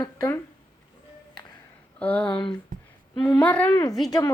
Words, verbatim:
Umarım videomu